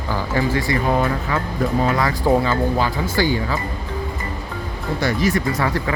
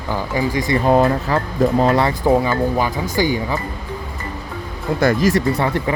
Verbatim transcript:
เอ็ม ซี ซี Hall นะครับ The Mall Live Store งามวงวานชั้นสี่นะครับตั้งแต่ ยี่สิบถึงสามสิบ